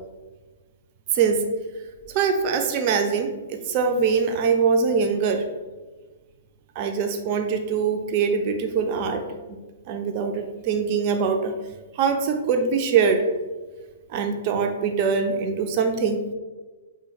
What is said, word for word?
Says, so I first imagine it's a when I was a younger. I just wanted to create a beautiful art and without it thinking about how it's a could be shared and thought we turn into something